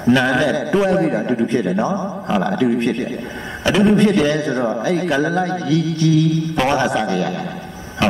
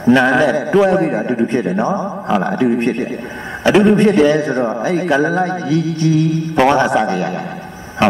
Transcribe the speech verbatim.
Nana, two I do it, no? I do it. I do it, so I can like Yiki, Paula Sadia.